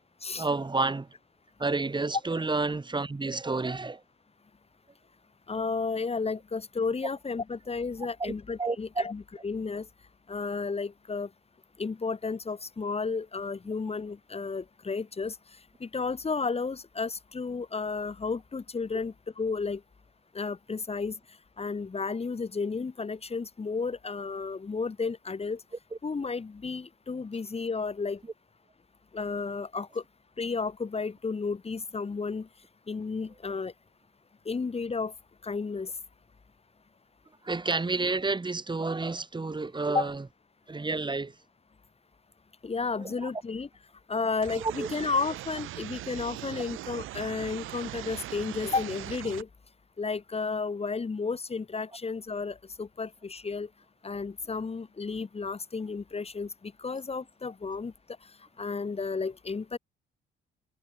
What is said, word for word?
uh, want readers to learn from the story? Uh, yeah, like a story of empathize, uh, empathy and kindness, uh, like uh, importance of small uh, human uh, creatures. It also allows us to uh, how to children to like uh, precise and value the genuine connections more uh, more than adults who might be too busy or like uh, occu- preoccupied to notice someone in uh, in need of kindness. Uh, Can we relate the stories to uh, real life? Yeah, absolutely. Uh, like we can often we can often encou- uh, encounter the strangers in everyday, like uh, while most interactions are superficial and some leave lasting impressions because of the warmth and uh, like empathy